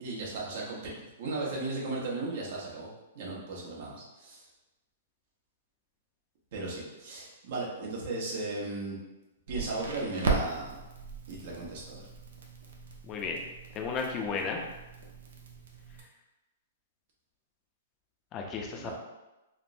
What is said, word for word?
y ya está. O sea, una vez termines de comerte el menú, ya está, se acabó. Ya no puedes comer nada más. Pero sí. Vale, entonces eh, piensa otra y me la, y te la contesto. Muy bien, tengo una aquí buena. Aquí está esa